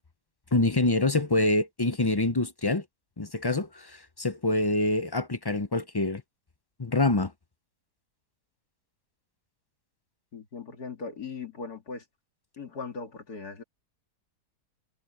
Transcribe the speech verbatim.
Un ingeniero se puede, ingeniero industrial, en este caso, se puede aplicar en cualquier rama. Sí, cien por ciento. Y bueno, pues en cuanto a oportunidades